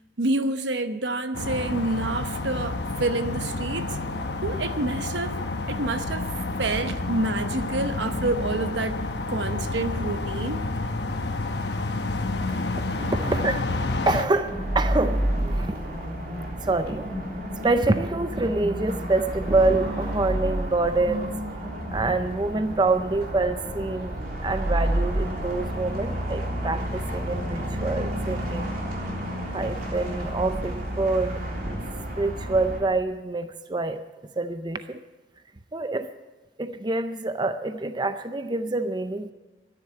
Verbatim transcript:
Music, dancing, laughter filling the streets. You know, it must have it must have felt magical after all of that constant routine. Sorry, especially those religious festival, honoring goddess, and women proudly felt seen and valued in those moments, like practicing in rituals, singing, hyphen, offering food, spiritual pride mixed with celebration. So if it gives, uh, it, it actually gives a meaning